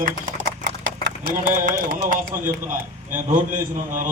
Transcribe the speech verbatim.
ఎందుకంటే ఉన్న వాస్తవం చెప్తున్నా, నేను రోడ్లు వేసిన